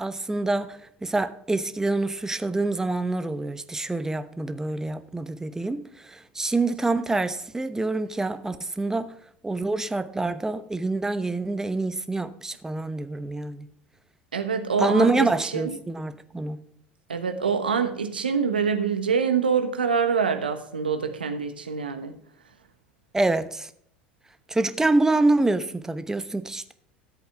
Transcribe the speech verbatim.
aslında mesela eskiden onu suçladığım zamanlar oluyor. İşte şöyle yapmadı, böyle yapmadı dediğim. Şimdi tam tersi diyorum ki ya aslında o zor şartlarda elinden gelenin de en iyisini yapmış falan diyorum yani. Evet, o an Anlamaya için. başlıyorsun artık onu. Evet, o an için verebileceği en doğru kararı verdi aslında o da kendi için yani. Evet. Çocukken bunu anlamıyorsun tabii. Diyorsun ki işte